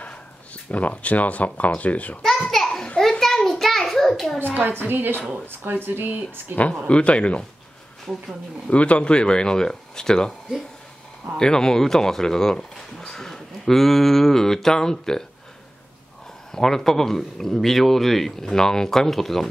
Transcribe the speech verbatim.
まあちなわさん悲しいでしょ。だってウータン見たい。東京でスカイツリーでしょ。スカイツリー好きだから。ウータンいるの？東京にも。ウータンといえばエナだよ。知ってた？え？エナもうウータン忘れただろ。ウータンってあれパパビデオで何回も撮ってたんだよ。